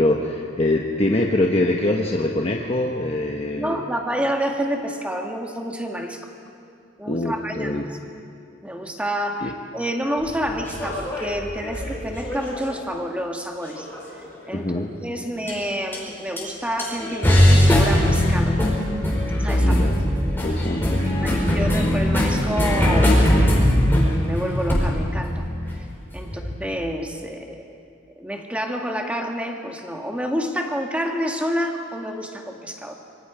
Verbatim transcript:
Eh, dime, ¿pero qué, de qué vas a hacer? ¿De conejo? No, Eh, la paella la voy a hacer de pescado. A mí me gusta mucho de marisco. Me gusta la uh, qué paella de rico. marisco. Me gusta, Sí. eh, no me gusta la mixta porque tenés que te mezcla mucho los, favor- los sabores. Ujú. Entonces me, me gusta sentir más el sabor a pescado. ¿Sabes? A Ya, interesante. Yo de- con el marisco me vuelvo loca, me encanta. Entonces, eh, mezclarlo con la carne, pues no. O me gusta con carne sola o me gusta con pescado.